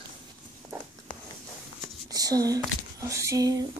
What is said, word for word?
So I'll see you